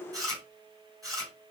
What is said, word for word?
(no speech)